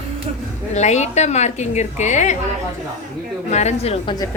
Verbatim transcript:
லைட்டாக மார்க்கிங் இருக்குது, மறைஞ்சிரும் கொஞ்சம்.